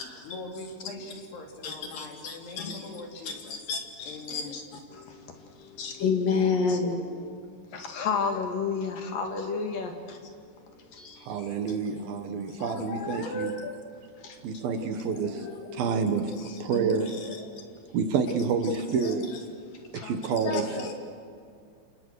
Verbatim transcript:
Lord, we place you first in our lives. In the name of the Lord Jesus. Amen. Amen. Hallelujah. Hallelujah. Hallelujah. Hallelujah. Father, we thank you. We thank you for this time of prayer. We thank you, Holy Spirit, that you called us